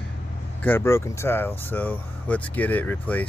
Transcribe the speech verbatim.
Got a broken tile, so let's get it replaced.